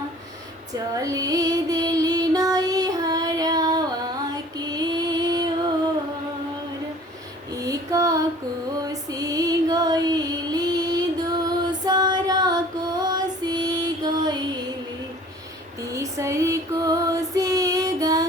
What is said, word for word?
चले दिल नहीं हरावा के ओर एका कोसी गईली दूसरा कोसी गईली तीसरी कोसी